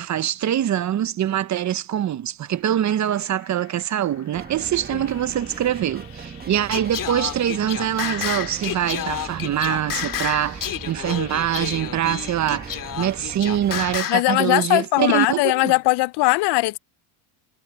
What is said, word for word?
faz três anos de matérias comuns, porque pelo menos ela sabe que ela quer saúde, né? Esse sistema que você descreveu. E aí, depois de três anos, ela resolve se vai para farmácia, para enfermagem, para, sei lá, medicina, na área de Mas ela já sai formada e ela já pode atuar na área de